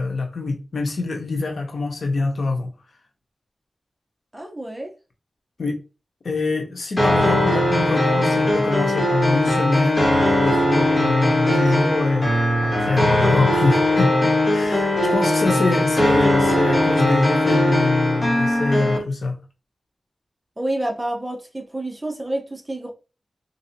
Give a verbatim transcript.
la pluie, même si le- l'hiver a commencé bientôt avant. Ah ouais? Oui. Et si parfois le l'ouragan, ça peut commencer pendant une semaine ou parfois pendant dix jours et après avoir plu. Je pense que ça, c'est c'est- c'est à cause des effets de, de serre et tout ça. Oui, bah par rapport à tout ce qui est pollution, c'est vrai que tout ce qui est